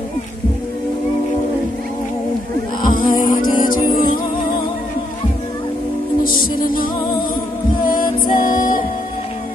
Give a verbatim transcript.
I did you wrong, and I should've known better.